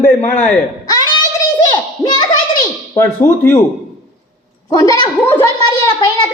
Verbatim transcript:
બે માણાએ આણે આઈતરી છે મે થાઈતરી પણ શું થયું કોંડાના હું જોઈ મારી એના પૈણા